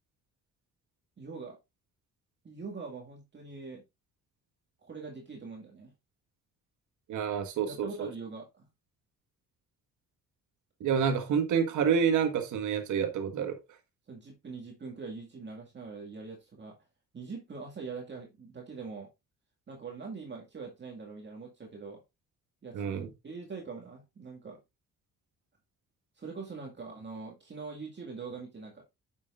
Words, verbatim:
ヨガ。ヨガは本当にこれができると思うんだよね。いやー、そうやったことそうそう。あるヨガ。でもなんか本当に軽いなんかそのやつをやったことある。そのじゅっぷん、にじゅっぷんくらい YouTube 流しながらやるやつとか、にじゅっぷん朝やるだけだけでも、なんか俺なんで今今日やってないんだろうみたいな思っちゃうけど、いや、ちょっとうん。入れたいかもな。なんか、それこそなんか、あの、昨日 YouTube で動画見て、なんか、